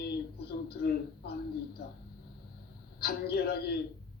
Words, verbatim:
이 구성틀을 아는 데 있다. 간결하게